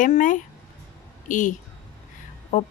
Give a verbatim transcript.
M, I.